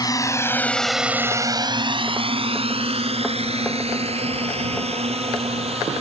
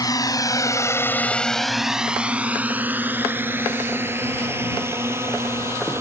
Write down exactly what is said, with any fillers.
(no speech)